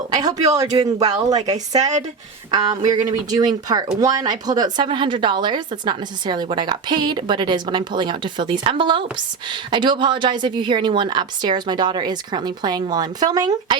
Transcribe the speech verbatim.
I hope you all are doing well. Like I said, um, we are going to be doing part one. I pulled out seven hundred dollars. That's not necessarily what I got paid, but it is what I'm pulling out to fill these envelopes. I do apologize if you hear anyone upstairs. My daughter is currently playing while I'm filming. I